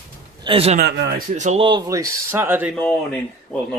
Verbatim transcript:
Isn't that nice? It's a lovely Saturday morning. Well, no.